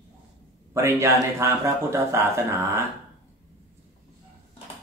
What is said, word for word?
ปริญญาในทางพระพุทธศาสนา